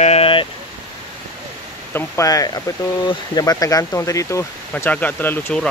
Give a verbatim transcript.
tempat apa tu, jambatan gantung tadi tu macam agak terlalu curam.